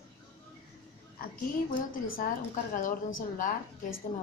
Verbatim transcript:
Aquí voy a utilizar un cargador de un celular, que este me